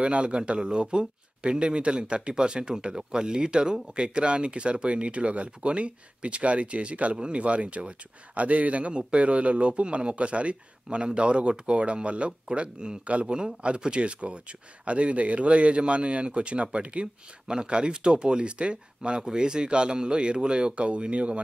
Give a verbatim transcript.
ఇరవై నాలుగు గంటల లోపు పెండెమిథలిన్ థర్టీ పర్సెంట్ ఉంటుంది. ఒక లీటరు ఒక ఎకరానికి సరిపోయే నీటిలో కలుపుకొని పిచికారీ చేసి కలుపును నివారించవచ్చు. అదేవిధంగా ముప్పై రోజుల లోపు మనం ఒక్కసారి మనం దౌరగొట్టుకోవడం వల్ల కూడా కలుపును అదుపు చేసుకోవచ్చు. అదేవిధంగా ఎరువుల యాజమాన్యానికి వచ్చినప్పటికీ మనం ఖరీఫ్తో పోలిస్తే మనకు వేసవి కాలంలో ఎరువుల యొక్క వినియోగం